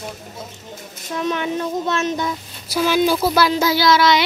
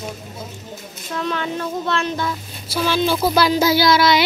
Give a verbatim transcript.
सामानों को बांधा सामानों को बांधा जा रहा है।